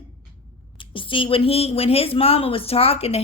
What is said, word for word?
See, when he when his mama was talking to